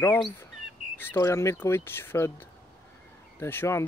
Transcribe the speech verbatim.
Rav Stojan Mirkovic, född den tjugoandra